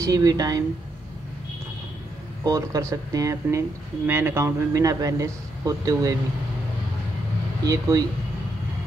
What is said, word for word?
किसी भी time call कर सकते हैं अपने मेन अकाउंट में बिना बैलेंस होते हुए भी। ये कोई